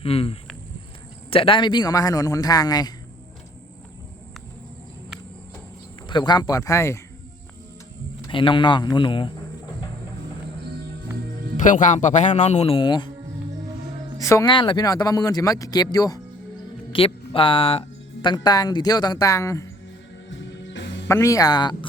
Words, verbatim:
อืมจะได้ไม่วิ่งออกมาถนนหนทางไงเพิ่มความปลอดภัยให้น้องๆหนูๆเพิ่มความปลอดภัยให้น้องๆหนูๆส่งงานแหละพี่น้องแต่ว่ามือกันสิมาเก็บอยู่เก็บอ่าต่างๆดีเทลต่างๆมันมีอ่า